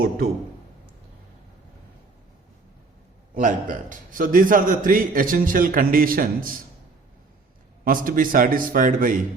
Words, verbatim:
two, like that. So these are the three essential conditions must be satisfied by